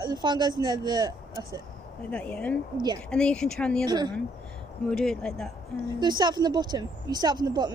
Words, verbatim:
The phone goes in there, the, that's it. Like that, yeah? Yeah. And then you can try on the other one, and we'll do it like that. Um... Go start from the bottom. You start from the bottom.